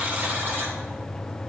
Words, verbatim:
(no speech)